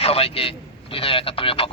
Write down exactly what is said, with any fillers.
সবাইকে দুই হাজার একাত্তরের